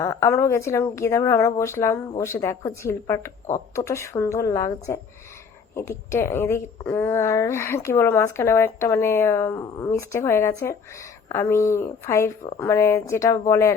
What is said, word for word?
আমরাও গেছিলাম, গিয়ে তারপর আমরা বসলাম, বসে দেখো ঝিলপাট কতটা সুন্দর লাগছে এদিকটা এদিক। আর কি বলবো, মাঝখানে আমার একটা মানে মিস্টেক হয়ে গেছে, আমি ফাইভ মানে যেটা বলে